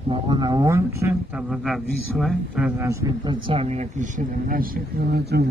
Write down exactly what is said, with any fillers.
bo ona łączy, ta woda Wisła, która z naszymi Płocami jakieś siedemnaście kilometrów,